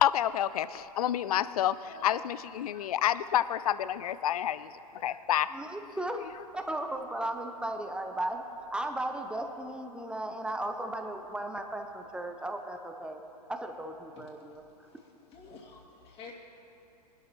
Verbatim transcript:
Okay, okay, okay. I'm gonna mute myself. I just make sure you can hear me. I this is my first time being on here, so I didn't know how to use it. Okay, bye. Me too. But I'm excited. All right, bye. I invited Destiny, Zena, and I also invited one of my friends from church. I hope that's okay. I should have told you, but yeah.